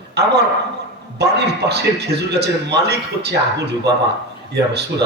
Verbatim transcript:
আমার বাড়ির পাশের খেজুর গাছের মালিক হচ্ছে আবুল বাবা, ইয়া রাসূলুল্লাহ।